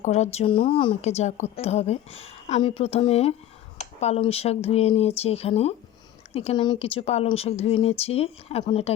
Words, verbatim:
করার জন্য আমাকে যা করতে হবে, আমি প্রথমে পালং শাক ধুয়ে নিয়েছি। এখানে এখানে আমি কিছু পালং শাক ধুয়ে নিয়েছি। এখন এটা